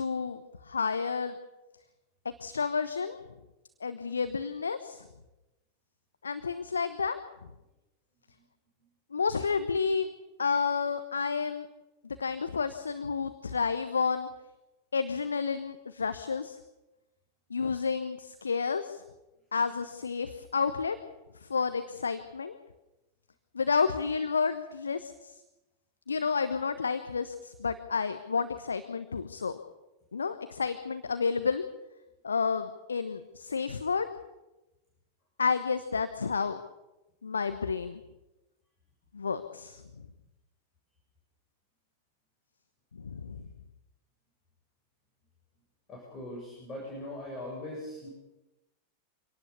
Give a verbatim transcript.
to higher extraversion, agreeableness, and things like that. Most probably, uh, I am the kind of person who thrive on adrenaline rushes, using scares as a safe outlet for excitement without real world risks. You know, I do not like risks, but I want excitement too. So, you know, excitement available uh, in safe word. I guess that's how my brain works. Of course, but you know, I always